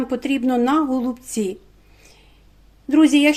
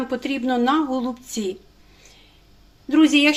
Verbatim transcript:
Потрібно на голубці. Друзі, якщо